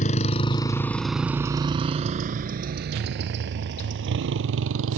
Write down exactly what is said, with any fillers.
(no speech)